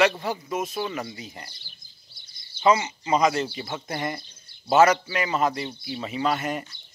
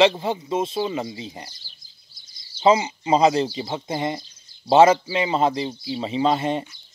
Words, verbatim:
लगभग दो सौ नंदी हैं। हम महादेव के भक्त हैं। भारत में महादेव की महिमा है।